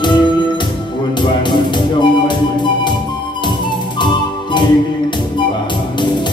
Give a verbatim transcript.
buồn vàng trong mây.